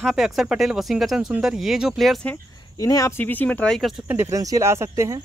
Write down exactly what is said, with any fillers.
यहाँ पे अक्षर पटेल, वशिंगटन सुंदर, ये जो प्लेयर्स हैं इन्हें आप सीबीसी में ट्राई कर सकते हैं, डिफरेंशियल आ सकते हैं।